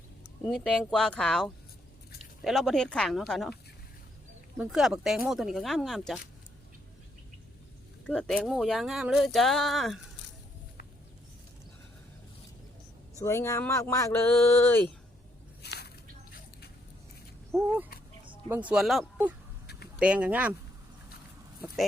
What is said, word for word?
มีแตงกวาขาวแต่เราประเทศข้างเนาะค่ะเนาะมันเครือบักแตงโมตัวนี้ก็งามงามจ้ะเครือแตงโมยางงามเลยจ้าสวยงามมากมากเลยบางสวนแล้วปุ๊บแตงก็งาม